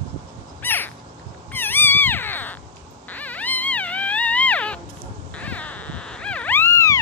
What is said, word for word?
(no speech)